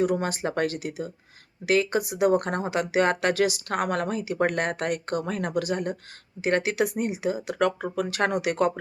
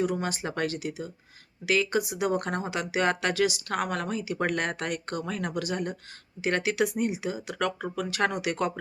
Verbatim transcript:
Room असला पाहिजे तिथं. ते एकच दवाखाना होता आणि ते आता जस्ट आम्हाला माहिती पडलं आहे, आता एक महिनाभर झालं तिला तिथंच नेलतं. तर डॉक्टर पण छान होते, कॉपरेट